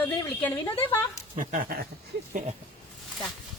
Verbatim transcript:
വിളിക്കാൻ വിനോദേ വാ